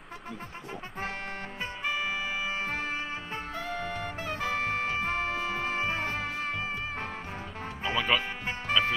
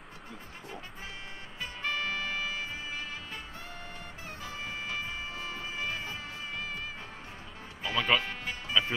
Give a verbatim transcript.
Oh my god.